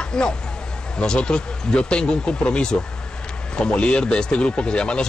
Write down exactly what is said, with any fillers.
No. Nosotros, yo tengo un compromiso como líder de este grupo que se llama No